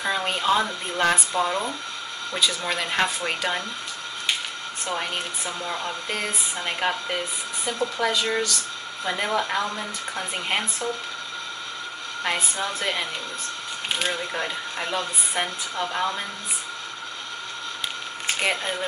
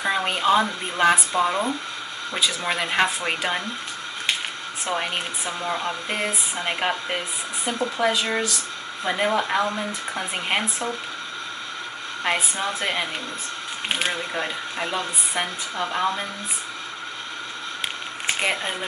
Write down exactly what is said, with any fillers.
Currently on the last bottle, which is more than halfway done. So I needed some more of this, and I got this Simple Pleasures Vanilla Almond Cleansing Hand Soap. I smelled it and it was really good. I love the scent of almonds. Get a little